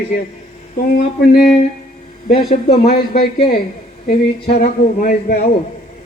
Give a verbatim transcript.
તો હું આપણને બે શબ્દો મહેશભાઈ કહે એવી ઈચ્છા રાખું. મહેશભાઈ આવો.